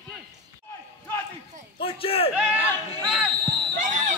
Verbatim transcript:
Очи!